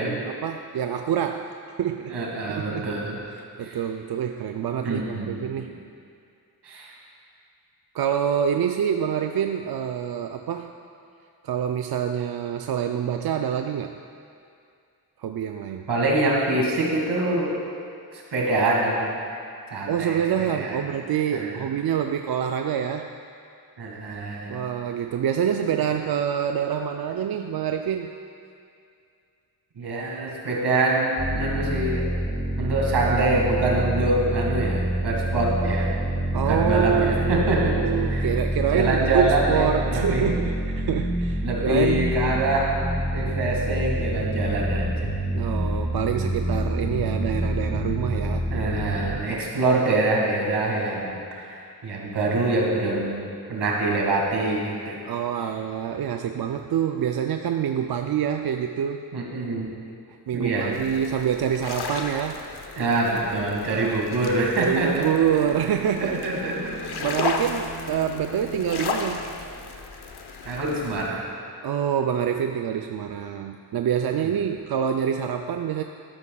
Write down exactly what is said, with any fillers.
apa yang akurat. Heeh, betul. Betul betul, wih keren banget nih Bang Arifin nih. Kalau ini sih Bang Arifin eh, apa? Kalau misalnya selain membaca ada lagi nggak hobi yang lain? Paling yang fisik itu sepedaan. Oh sepedaan, oh berarti hobinya lebih ke olahraga ya? Uh, Wah gitu. Biasanya sepedaan ke daerah mana aja nih Bang Arifin? Ya sepedaan masih untuk santai, bukan untuk anu ya, bukan sport ya, bukan oh, balap ya. Kira-kira jalan-jalan lebih, lebih ke arah refreshing, jalan-jalan aja. Oh paling sekitar ini ya, daerah-daerah rumah ya. Nah, explore daerah-daerah yang yang baru yang belum pernah dilewati. Oh ya asik banget tuh. Biasanya kan minggu pagi ya kayak gitu. Mm-hmm. Minggu yeah. pagi sambil cari sarapan ya. Nah, cari bubur. Cari bubur. Bang Arifin uh, betulnya tinggal di mana? Aku di Semarang. Oh Bang Arifin tinggal di Semarang. Nah biasanya ini kalau nyari sarapan biasanya